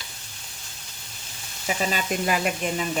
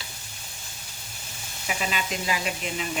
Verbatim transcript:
Saka natin lalagyan ng